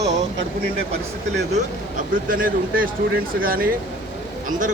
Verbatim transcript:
కడుపు నిండే పరిస్థితి లేదు. అభివృద్ధి అనేది ఉంటే స్టూడెంట్స్ కానీ అందరూ